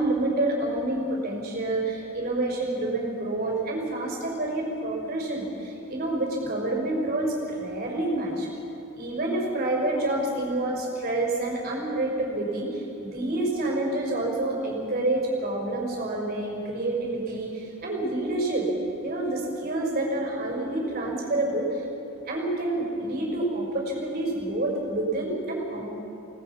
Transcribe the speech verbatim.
unlimited earning potential, innovation driven growth, and faster career progression, you know, which government roles rarely match. Even if private jobs involve stress and unpredictability, these challenges also encourage problem solving, creativity, and leadership. You know, the skills that are highly transferable and can lead to opportunities both within and out